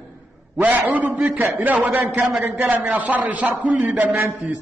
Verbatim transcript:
وأعوذ بك إله ودان كامل قال من الشر شر كله دمانتيس